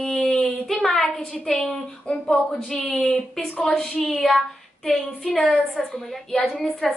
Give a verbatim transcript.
E tem marketing, tem um pouco de psicologia, tem finanças e administração.